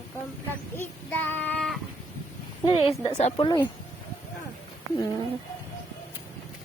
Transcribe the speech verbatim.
Komplag isda. Dili isda sa Apuloy. Ah. Hmm.